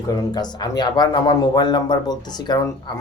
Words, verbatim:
করুন কাজ। আমি আবার আমার মোবাইল নাম্বার বলতেছি, কারণ